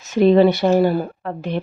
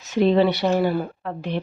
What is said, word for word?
श्री गणेशाय नमः. अध्याय